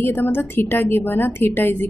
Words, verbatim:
ये था मतलब थीटा गिवन है, थीटा इज